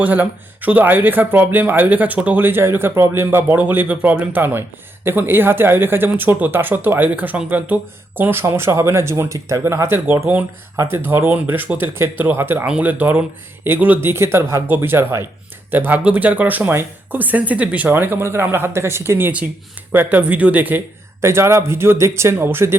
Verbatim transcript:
বোঝালাম শুধু আয়ুরেখার প্রবলেম আয়ুরেখা ছোট হলেই যে আয়ুরেখার প্রবলেম বা বড় হলেই প্রবলেম তা নয়। দেখুন এই হাতে আয়ুরেখা যেমন ছোট তা সত্ত্বেও আয়ুরেখা সংক্রান্ত কোনো সমস্যা হবে না, জীবন ঠিক থাকবে। কারণ হাতের গঠন, হাতের ধরন, বৃহস্পতির ক্ষেত্র, হাতের আঙুলের ধরন এগুলো দেখে তার ভাগ্য বিচার হয়। তাই ভাগ্য বিচার করার সময় খুব সেন্সিটিভ বিষয়। অনেকে মনে করে আমরা হাত দেখা শিখে নিয়েছি কয়েকটা ভিডিও দেখে, তাই যারা ভিডিও দেখছেন অবশ্যই